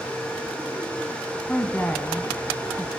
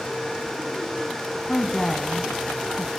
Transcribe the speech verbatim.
Poor Jay.